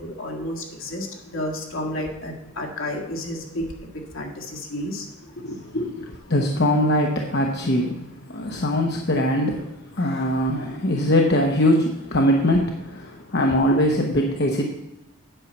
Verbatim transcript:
almost exist. The Stormlight Ar- Archive is his big epic fantasy series. The Stormlight Archive sounds grand. Uh, is it a huge commitment? I'm always a bit hesitant.